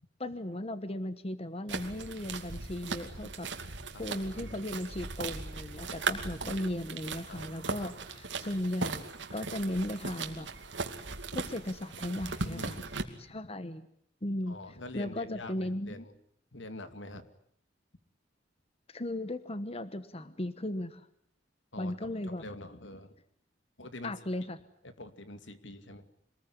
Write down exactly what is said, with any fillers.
ประหนึ่งว่าเราไปเรียนบัญชี แต่ว่าเราไม่เรียนบัญชีเยอะเท่ากับคนที่เขาเรียนบัญชีตรง อะไรอย่างเงี้ย แต่ก็เราก็เรียน อะไรอย่างเงี้ยค่ะ แล้วก็ส่วนใหญ่ก็จะเน้นไปทางแบบพวกเศรษฐศาสตร์ทั้งหลายอะค่ะ ใช่ อืม อ๋อ แล้วเรแลี้ยน วเกร็ียนจะยไปากไหเม? น้น เรียน เรียนหนักไหมครับ? คือด้วยความที่เราจบ สาม ปีครึ่งอะค่ะ อ๋อ มันกจ็บ จบเรเลยแบบ ็วเนาะ เออ ปกติมอััน ดส เลยค่ะ เอ๊ะ ปกติมัน สี่ ปีใช่ไหม?